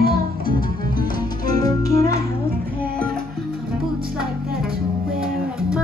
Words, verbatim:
Can I have a pair of boots like that to wear?